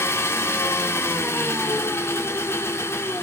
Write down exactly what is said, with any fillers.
(no speech)